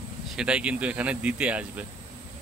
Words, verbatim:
সেটাই কিন্তু এখানে দিতে আসবে।